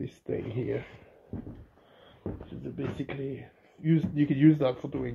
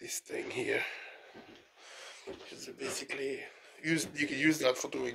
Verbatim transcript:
this thing here, which is basically used. You could use that for doing